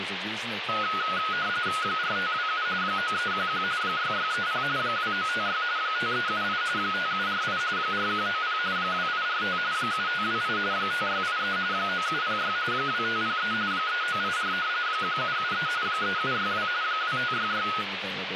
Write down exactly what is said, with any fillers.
There's a reason they call it the Archaeological State Park and not just a regular state park. So find that out for yourself. Go down to that Manchester area and uh, you know, see some beautiful waterfalls and uh, see a, a very, very unique Tennessee State Park. I think it's, it's really cool, and they have camping and everything available.